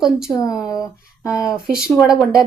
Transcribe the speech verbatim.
కొంచెం ఫిష్ని కూడా వండారు